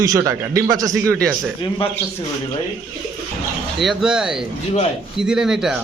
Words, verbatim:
দুইশো টাকা। ডিম বাচ্চা সিকিউরিটি আছে? ডিম বাচ্চা সিকিউরিটি ভাই। রিয়াদ ভাই। জি ভাই, কি দিলেন এটা?